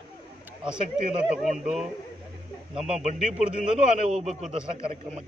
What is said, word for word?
ಆಸಕ್ತಿಯನ್ನು ತಗೊಂಡು ನಮ್ಮ ಬಂಡೀಪುರದಿಂದನೂ ಆನೆ ಹೋಗಬೇಕು ದಸರಾ ಕಾರ್ಯಕ್ರಮಕ್ಕೆ